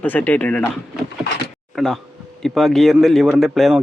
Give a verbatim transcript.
ഇപ്പോൾ സെറ്റ് ആയിട്ടുണ്ട് കേട്ടോ. കണ്ടോ ഇപ്പോൾ ഗിയറിൻ്റെ ലിവറിൻ്റെ പ്ലേ നോക്കി